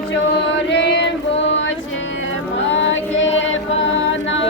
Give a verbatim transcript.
Чорим Боже, моє пана.